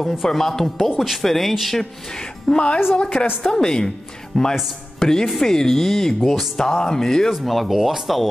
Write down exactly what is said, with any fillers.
um formato um pouco diferente, mas ela cresce também. Mas preferir, gostar mesmo, ela gosta